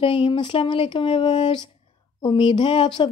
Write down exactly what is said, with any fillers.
रहीम। अस्सलाम वालेकुम व्यूअर्स, उम्मीद है आप सब